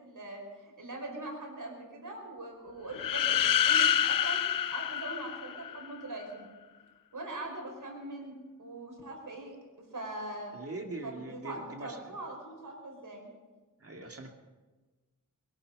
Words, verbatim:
ال اللعبة دي مع حد قبل كده وك وقُلت برضه التليفون اتقفل، قعدت أزوّم على الشريطة لحد ما طلع يخدم، وأنا قاعدة باخمّن ومش عارفة إيه، ف ليه دي دي دي فبتع دي مش بتعرفوها على طول مش عارفة إزاي. أيوه عشان